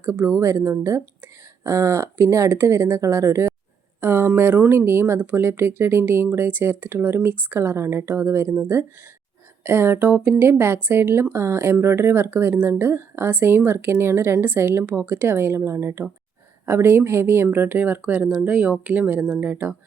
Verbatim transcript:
Blue വരുന്നുണ്ട്. പിന്നെ അടുത്ത് വരുന്ന കളർ ഒരു മെറൂണിൻ്റെയും അതുപോലെ ബ്രിക്ക് റെഡിൻ്റെയും കൂടെ ചേർത്തിട്ടുള്ള ഒരു മിക്സ് കളറാണ് കേട്ടോ അത് വരുന്നത്. ടോപ്പിൻ്റെയും ബാക്ക് സൈഡിലും എംബ്രോയ്ഡറി വർക്ക് വരുന്നുണ്ട്. ആ സെയിം വർക്ക് തന്നെയാണ് രണ്ട് സൈഡിലും പോക്കറ്റ് അവൈലബിൾ ആണ് കേട്ടോ. അവിടെയും ഹെവി എംബ്രോയ്ഡറി വർക്ക് വരുന്നുണ്ട്, യോക്കിലും വരുന്നുണ്ട് കേട്ടോ.